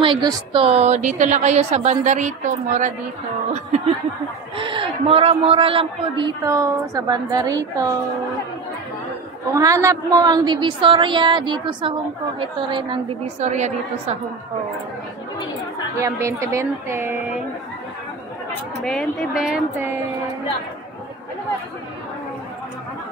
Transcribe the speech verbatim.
May gusto, dito lang kayo sa banda rito, mura dito. Mura-mura lang po dito sa banda rito. Kung hanap mo ang Divisoria dito sa Hong Kong, ito rin ang Divisoria dito sa Hong Kong. Yan, twenty twenty. twenty twenty.